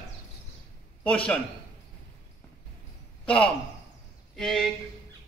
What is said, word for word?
Ocean. Calm. एक